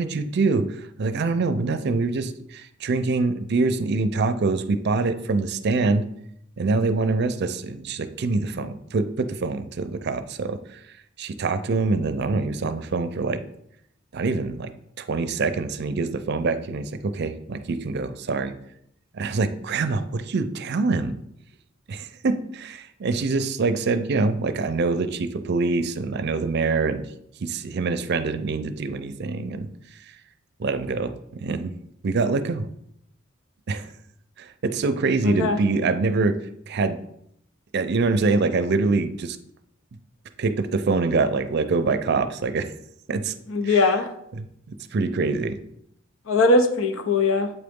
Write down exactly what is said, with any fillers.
did you do? I was like, I don't know, but nothing. We were just drinking beers and eating tacos. We bought it from the stand, and now they want to arrest us. She's like, give me the phone. Put put the phone to the cops. So she talked to him, and then I don't know, he was on the phone for like not even like twenty seconds, and he gives the phone back to you, and he's like, okay, like, you can go, sorry. And I was like, Grandma, what did you tell him? And she just like said, you know, like, I know the chief of police and I know the mayor, and he's him and his friend didn't mean to do anything, and let him go. And we got let go. It's so crazy to be, I've never had, you know what I'm saying? Like, I literally just picked up the phone and got like let go by cops. Like, it's, yeah, it's pretty crazy. Oh, that is pretty cool, yeah.